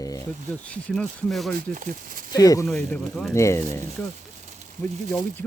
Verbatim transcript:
네. 저, 저 시시는 수맥을 이제 빼고 넣어야 되거든. 네, 네. 그러니까 뭐 이게 여기 지금